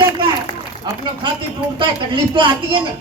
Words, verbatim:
अपना खाती टूटता है, तकलीफ तो आती है ना।